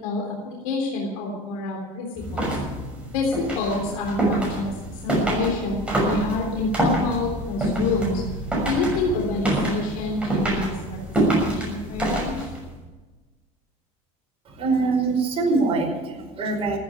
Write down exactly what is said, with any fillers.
application of moral principles. Festivals are not just celebration, they are informal classrooms. Do you think urbanization can make participation harder? Um, somewhat urban